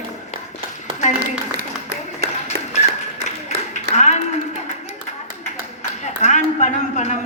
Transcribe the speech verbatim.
ஆண் ஆண் பணம் பணம்